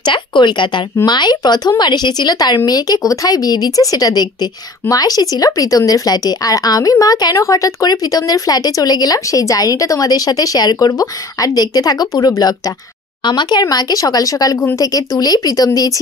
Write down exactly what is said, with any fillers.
টা কলকাতার। মায়ের প্রথমবার এসেছিল তার মেয়েকে কোথায় বিয়ে দিচ্ছে সেটা দেখতে। মা এসেছিল প্রীতমদের ফ্ল্যাটে, আর আমি মা কেন হঠাৎ করে প্রীতমদের ফ্ল্যাটে চলে গেলাম সেই জার্নিটা তোমাদের সাথে শেয়ার করব, আর দেখতে থাকো পুরো ব্লগটা। আমাকে আর মাকে সকাল সকাল ঘুম থেকে তুলেই প্রীতম দিয়েছি